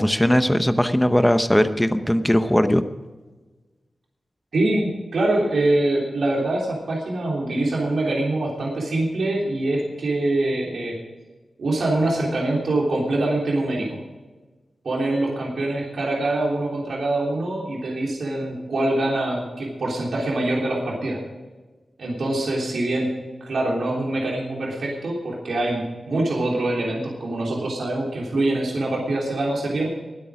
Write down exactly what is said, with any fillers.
¿Funciona eso, esa página para saber qué campeón quiero jugar yo? Sí, claro, eh, la verdad esas páginas utilizan un mecanismo bastante simple y es que eh, usan un acercamiento completamente numérico. Ponen los campeones cara a cara, uno contra cada uno, y te dicen cuál gana qué porcentaje mayor de las partidas. Entonces, si bien, claro, no es un mecanismo perfecto porque hay muchos otros elementos, como nosotros sabemos, que influyen en si una partida se gana o se pierde,